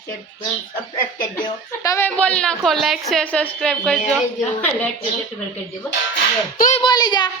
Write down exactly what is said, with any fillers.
Subscribe કરજો. તમે બોલ નાખો લાઈક શેર સબસ્ક્રાઇબ કરજો. લાઈક શેર સબસ્ક્રાઇબ કરજો. તું બોલી જા.